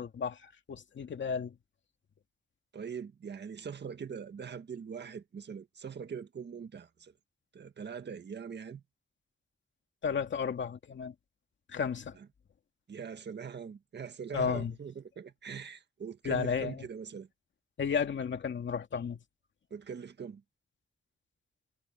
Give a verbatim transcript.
البحر وسط الجبال. طيب يعني سفرة كده دهب دي الواحد مثلا سفرة كده تكون ممتعة مثلا ثلاثة أيام يعني. ثلاثة أربعة كمان، خمسة. يا سلام يا اه. سلام. لا لا، وتكلف كم هي كده مثلا؟ هي أجمل مكان أنا روحته عامة. بتكلف كم؟